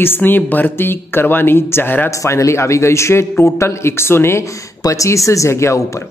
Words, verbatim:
ની ભરતી કરવાની જાહેરાત ફાઇનલી આવી ગઈ છે. ટોટલ એકસો ને પચીસ જગ્યા ઉપર